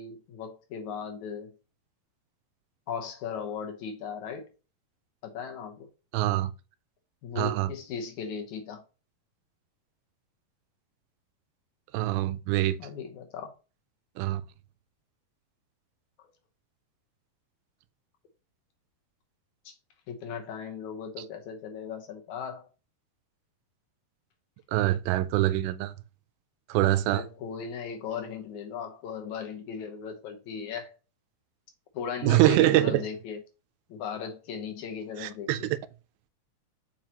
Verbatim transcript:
वक्त के बाद ऑस्कर अवार्ड जीता, राइट? पता है ना आपको? हाँ वो हाँ हाँ। किस चीज के लिए जीता? वेट। अभी बताओ। इतना टाइम लोगों तो कैसे चलेगा सरकार? टाइम तो लगेगा ना थोड़ा सा। कोई ना, एक और हिंट ले लो, आपको हर बार हिंट की जरूरत पड़ती है। थोड़ा नीचे की तरफ देखिए, भारत के नीचे की तरफ देखिए।